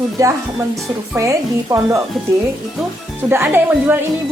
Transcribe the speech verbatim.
sudah mensurvei di Pondok Gede itu sudah ada yang menjual ini, Bu.